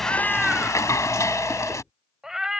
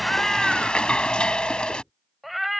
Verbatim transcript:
(no speech)